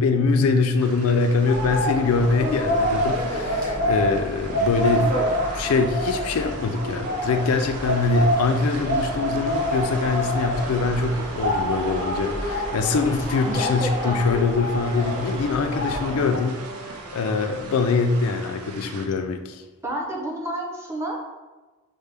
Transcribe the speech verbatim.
Benim müzeyle şunla bununla alakam yok. Ben seni görmeye geldim. Ee, böyle şey, hiçbir şey yapmadık ya. Direkt gerçekten hani Ankara'da buluştuğumuzda ne yapıyorsak aynısını yaptık ve ben çok oldum böyle olunca. Yani sırf yurt dışına çıktım şöyle olur falan. Bildiğin arkadaşımı gördüm. Ee, bana yetti yani arkadaşımı görmek. Ben de bunun aynısını